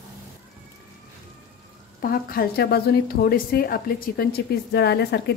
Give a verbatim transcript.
पहा खालच्या बाजूने थोडेसे आपले चिकनचे पीस जळाल्यासारखे